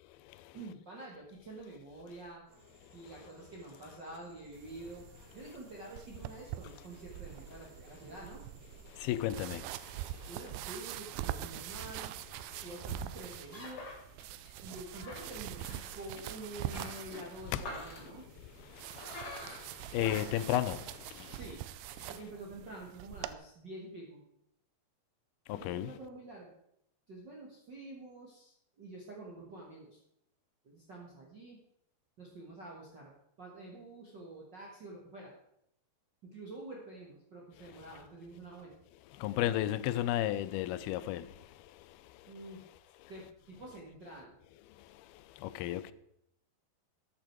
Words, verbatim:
Pana, yo aquí echando memoria y a cosas que me han pasado y he vivido. Yo le conté la recita una vez con un concierto de música de la ciudad, ¿no? Sí, cuéntame. Yo le estoy con mi hermano, y otro preferido, y el concierto terminó con un largo de ¿no? Eh, temprano. Sí, porque empezó temprano, como a las diez y pico. Ok. No fue muy largo. Entonces, bueno, nos fuimos y yo estaba con un grupo de amigos. Entonces estamos allí, nos fuimos a buscar bus o taxi o lo que fuera. Incluso Uber pedimos, pero pues se demoraba, entonces dimos una vuelta. Comprendo, ¿y eso en qué zona de, de la ciudad fue? De tipo central. Ok, ok.